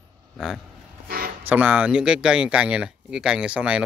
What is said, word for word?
Đấy. Xong là những cái cây cành này này, những cái cành này sau này nó